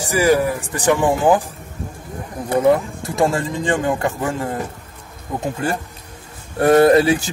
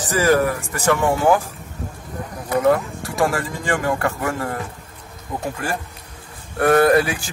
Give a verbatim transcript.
C'est euh, spécialement en noir, donc voilà, tout en aluminium et en carbone euh, au complet. Euh, elle est équipée